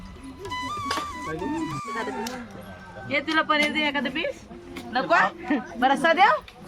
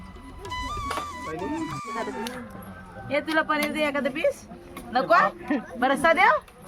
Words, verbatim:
हे तुला पनीर दे एखादं पीस नको बरं द्या